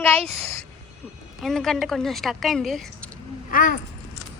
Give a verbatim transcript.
Guys ఎందుకంటే కొంచెం stuck అయింది.